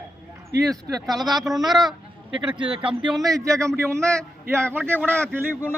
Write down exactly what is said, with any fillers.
ఈ తలదాతలు ఉన్నారు, ఇక్కడ కమిటీ ఉంది, విద్యా కమిటీ ఉంది, ఎవరికి కూడా తెలియకుండా